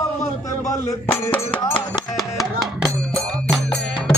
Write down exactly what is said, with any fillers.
मत बल तेरा है।